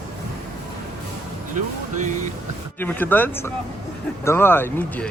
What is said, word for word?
Люди. Міді кидається? Давай, Міді.